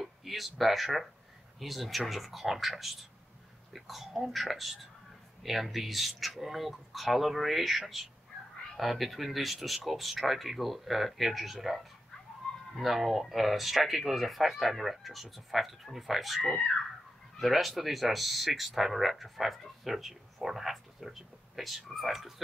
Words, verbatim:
is better is in terms of contrast. The contrast and these tonal color variations uh, between these two scopes, Strike Eagle uh, edges it out. Now, uh, Strike Eagle is a five time erector, so it's a five to twenty-five scope. The rest of these are six time erector, five to thirty, four and a half to thirty, but basically five to thirty.